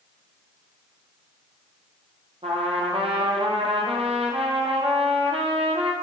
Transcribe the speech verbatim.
(no speech)